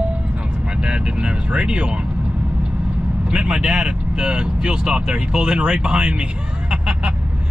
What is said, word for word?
Sounds like my dad didn't have his radio on. Met my dad at the fuel stop there. He pulled in right behind me.